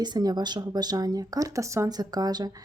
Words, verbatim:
здійснення вашого бажання. Карта Сонце каже,